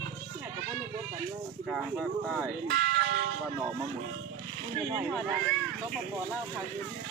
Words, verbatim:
กลางภาคใต้ว่าหนองมาหมดนี่นี่ค่ะก็พอเล่าค่ะ